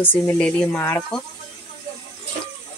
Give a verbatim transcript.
उसी में ले लिए माड़ को।